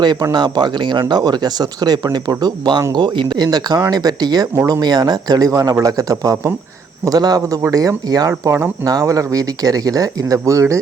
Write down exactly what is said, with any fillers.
Subscribe பண்ண பார்க்குறீங்களா ஒரு சப்ஸ்கிரைப் பண்ணி போட்டு வாங்கோ இந்த இந்த காணி பற்றிய முழுமையான தெளிவான விளக்கத்தை பார்ப்போம். முதலாவது விடயம், யாழ்ப்பாணம் நாவலர் வீதிக்கு அருகில் இந்த வீடு